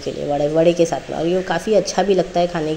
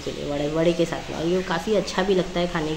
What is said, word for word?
के लिए वड़े वड़े के साथ में, और ये काफ़ी अच्छा भी लगता है खाने